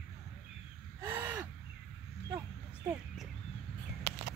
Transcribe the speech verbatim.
No, stay.